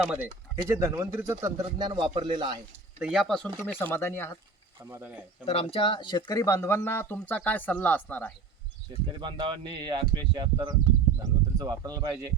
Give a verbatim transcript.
मध्ये हे जे धन्वंतरीचं तंत्रज्ञान वापरलेलं आहे तर यापासून तुम्ही समाधानी आहात? समाधानी आहे. तर आमच्या शेतकरी बांधवांना तुमचा काय सल्ला असणार आहे? शेतकरी बांधवांनी आर पी एस शहात्तर धन्वंतरीचं वापरायला पाहिजे.